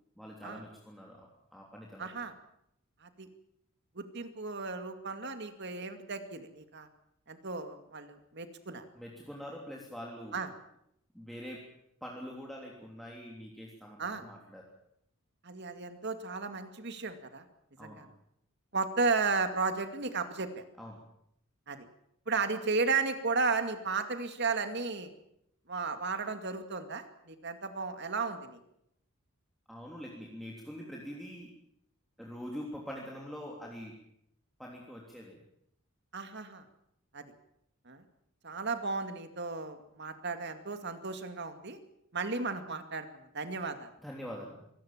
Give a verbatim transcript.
వాళ్ళు చాలా ఆ! మెచ్చుకున్నారు. ఆ ఆ పనితనాన్ని. ఆహా! అది. గుర్తింపు రూపంలో నీకు ఏమిటి దక్కింది? నీకా ఎంతో వాళ్ళు మెచ్చుకున్నారు. మెచ్చుకున్నారు. ప్లస్ వాళ్ళు ఆ! వేరే పనులు గూడా లైక్ ఉన్నాయి. మీకే ఆ! ఇస్తామన్నట్టు మాట్లాడారు. అది అది ఎంతో చాలా మంచి విషయం కదా! అవును. నిజంగాను. కొత్త ప్రాజెక్ట్ నీకు అప్పచెప్పారు. అవును. అది. ఇప్పుడు అది చేయడానికి కూడా నీ పాత విషయాలన్నీ వా వాడడం జరుగుతోందా? నీకు ఎంత బా ఎలా ఉంది నీకు? అవును. లైక్ నే నేర్చుకుంది ప్రతీదీ రోజు ప పనితనంలో అది పనికి వచ్చేదే. ఆహాహా! అది. ఆ! చాలా బావుంది నీతో మాట్లాడడం ఎంతో సంతోషంగా ఉంది. మళ్ళీ మనం మాట్లాడుకుందాం. ధన్యవాదాలు. ధన్యవాదాలు.